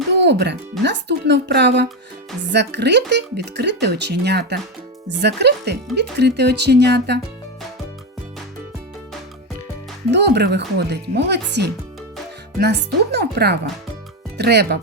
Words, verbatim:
Добре, наступна вправа. Закрити, відкрити оченята. Закрити, відкрити оченята. Добре виходить, молодці. Наступна вправа. Треба